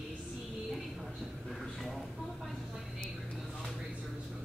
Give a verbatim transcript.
C any project, big or small. Qualifies as like a neighbor who knows all the great service from